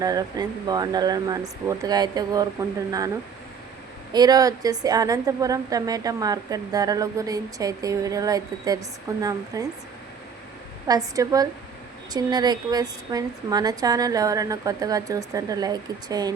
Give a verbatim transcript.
Friends బాగుండాలని మనస్ఫూర్తిగా అయితే కోరుకుంటున్నాను. ఈరోజు వచ్చేసి అనంతపురం టమాటా మార్కెట్ ధరల గురించి అయితే ఈ వీడియోలో అయితే తెలుసుకుందాం ఫ్రెండ్స్. ఫస్ట్ ఆఫ్ ఆల్ చిన్న రిక్వెస్ట్ ఫ్రెండ్స్, మన ఛానల్ ఎవరైనా కొత్తగా చూస్తుంటే లైక్ ఇచ్చేయండి.